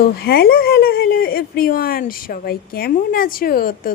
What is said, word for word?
তো hello hello hello everyone, সবাই কেমন আছো? তো